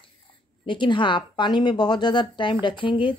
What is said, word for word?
लेकिन हाँ पानी में बहुत ज़्यादा टाइम रखेंगे